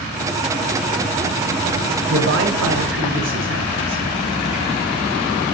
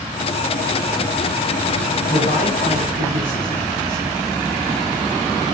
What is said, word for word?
The Wi-Fi can be synchronized.